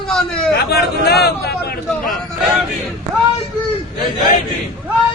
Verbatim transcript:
కాపాడుకుందాం.